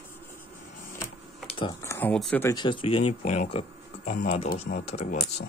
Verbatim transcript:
Так, а вот с этой частью я не понял, как она должна отрываться.